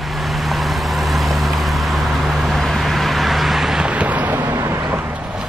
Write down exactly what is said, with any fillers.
(no speech)